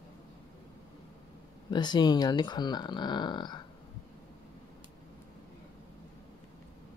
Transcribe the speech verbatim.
但是压力困难啊。